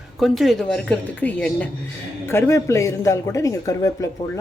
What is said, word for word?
கொஞ்சம் இது வறுக்கிறதுக்கு எண்ணெய், கருவேப்பிலை இருந்தால் கூட நீங்கள் கருவேப்பிலை போடலாம்.